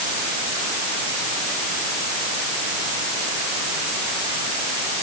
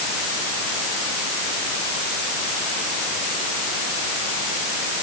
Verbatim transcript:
(no speech)